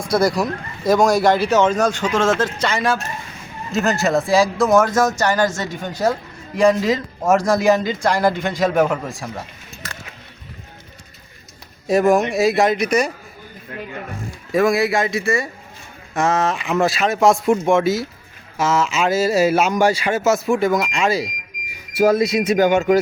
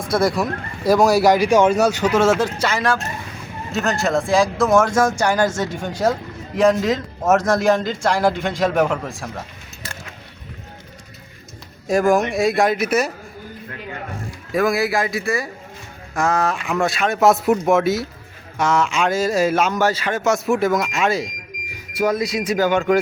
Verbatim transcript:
কাজটা দেখুন। এবং এই গাড়িটিতে অরিজিনাল সতেরো জাতের চায়না ডিফারেন্সিয়াল আছে, একদম অরিজিনাল চায়নার যে ডিফারেন্সিয়াল ইয়ান্ডির অরিজিনাল ইয়ান্ডির চায়না ডিফারেন্সিয়াল ব্যবহার করেছি আমরা। এবং এই গাড়িটিতে এবং এই গাড়িটিতে আমরা সাড়ে পাঁচ ফুট বডি আরে লম্বায় সাড়ে পাঁচ ফুট এবং আরে চুয়াল্লিশ ইঞ্চি ব্যবহার করেছি।